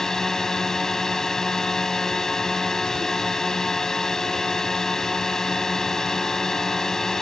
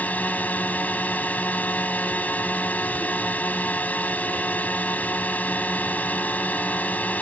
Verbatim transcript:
(no speech)